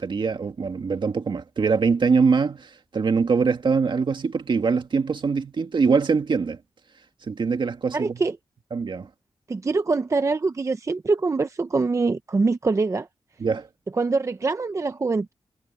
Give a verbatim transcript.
estaría, o, bueno, en verdad un poco más, tuviera veinte años más, tal vez nunca hubiera estado en algo así, porque igual los tiempos son distintos, igual se entiende, se entiende que las cosas ¿Sabes igual qué? han cambiado. Te quiero contar algo que yo siempre converso con mi, con mis colegas. Ya, cuando reclaman de la juventud.